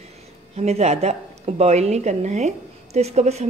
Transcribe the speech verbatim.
हमें ज़्यादा बॉईल नहीं करना है, तो इसको बस हम